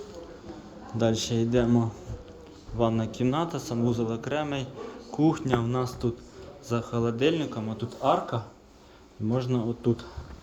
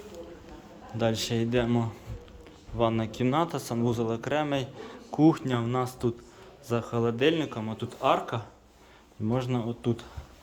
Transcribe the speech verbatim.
Далі йдемо. Ванна кімната, санвузол окремий, кухня. У нас тут за холодильником, а тут арка. Можна отут